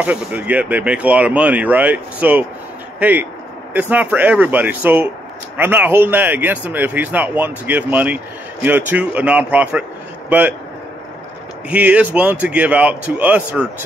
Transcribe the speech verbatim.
but yet they make a lot of money, right? So, hey, it's not for everybody. So I'm not holding that against him if he's not wanting to give money, you know, to a nonprofit. But he is willing to give out to us or to